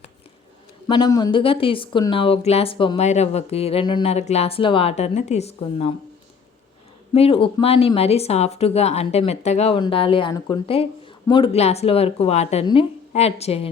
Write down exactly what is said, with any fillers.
మనం ముందుగా తీసుకున్న ఒక గ్లాస్ బొంబాయి రవ్వకి రెండున్నర గ్లాసుల వాటర్ని తీసుకుందాం. మీరు ఉప్మాని మరీ సాఫ్ట్గా అంటే మెత్తగా ఉండాలి అనుకుంటే మూడు గ్లాసుల వరకు వాటర్ని యాడ్ చేయండి.